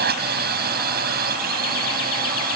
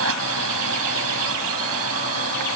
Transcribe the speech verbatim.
(no speech)